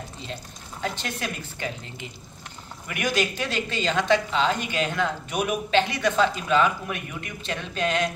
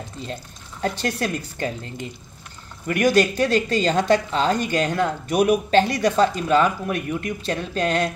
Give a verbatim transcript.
जाती है। अच्छे से मिक्स कर लेंगे। वीडियो देखते देखते यहाँ तक आ ही गए हैं ना, जो लोग पहली दफ़ा इमरान उमर यूट्यूब चैनल पे आए हैं